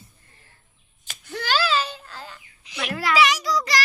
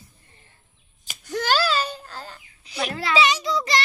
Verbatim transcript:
Hey,